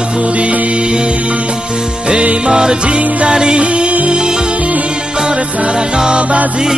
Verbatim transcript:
खुदी ए मर जिंदानी तर सारा नबाजी